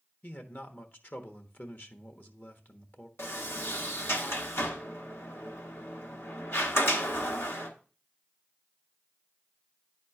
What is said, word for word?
He had not much trouble in finishing what was left in the pork.